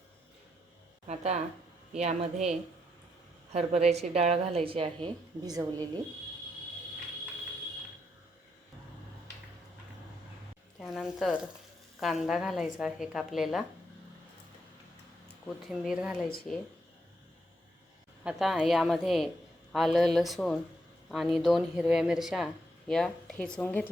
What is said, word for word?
आता यामध्ये हरभऱ्याची डाळ घालायची आहे भिजवलेली. त्यानंतर कांदा घालायचा आहे कापलेला, कोथिंबीर घालायची आहे. आता यामध्ये आलं, लसूण आणि दोन हिरव्या मिरच्या या ठेचून घेतल्या.